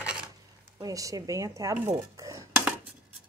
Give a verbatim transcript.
Vou encher bem até a boca.